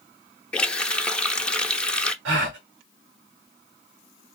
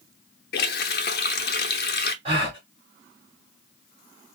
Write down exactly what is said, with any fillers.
(no speech)